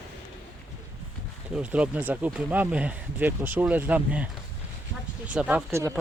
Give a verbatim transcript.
To już drobne zakupy mamy. Dwie koszule dla mnie. Zabawkę dla